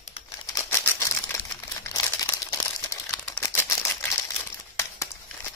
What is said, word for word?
(no speech)